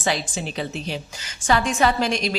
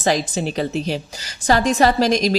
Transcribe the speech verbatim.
Side से निकलती है। साथ ही साथ मैंने